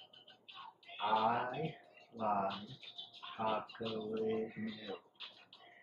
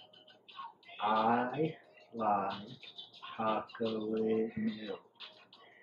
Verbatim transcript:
I like chocolate milk.